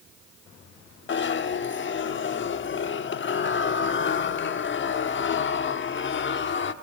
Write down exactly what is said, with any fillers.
(no speech)